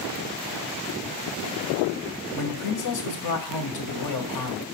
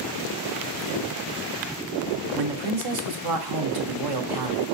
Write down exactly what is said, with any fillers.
When the princess was brought home to the royal palace,